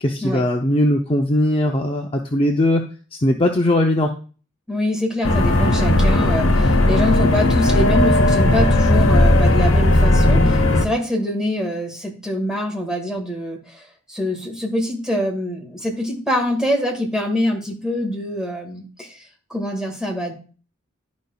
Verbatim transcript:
Qu'est-ce qui Ouais. va mieux nous convenir, heu, à tous les deux? Ce n'est pas toujours évident. Oui, c'est clair, ça dépend de chacun, heu, les gens ne sont pas tous les mêmes, ne fonctionnent pas toujours, heu, bah, de la même façon et c'est vrai que se donner, heu, cette marge, on va dire, de ce ce ce petite, hem, cette petite parenthèse là qui permet un petit peu de, hem, comment dire ça? Bah